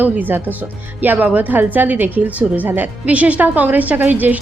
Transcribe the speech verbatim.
जात असून याबाबत हालचाली देखील सुरू झाल्यात। विशेषतः काँग्रेसच्या काही ज्येष्ठ